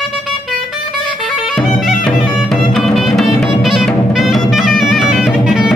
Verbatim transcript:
(no speech)